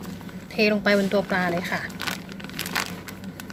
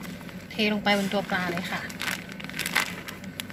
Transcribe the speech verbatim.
เทลงไปบนตัวปลาเลยค่ะ